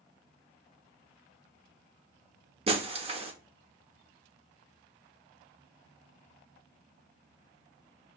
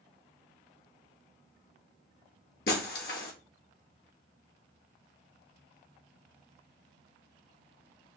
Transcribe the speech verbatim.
(no speech)